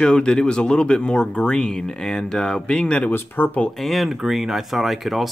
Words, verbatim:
showed that it was a little bit more green, and uh, being that it was purple and green, I thought I could also